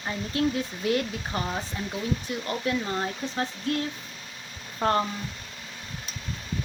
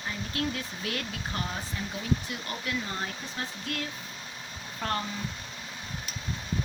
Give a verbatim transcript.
I'm making this vid because I'm going to open my Christmas gift from